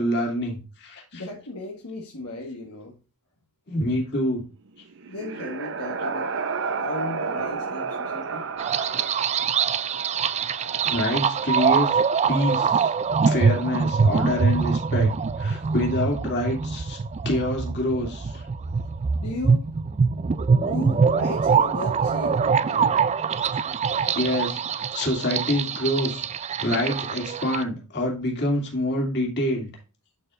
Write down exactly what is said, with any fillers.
learning. That makes me smile, you know. Me too. Then can we talk about how nights help society? Nights create peace, fairness, order, and respect. Without rights, chaos grows. Do you do nights ever change people? Yes, society grows, rights expand, or becomes more detailed.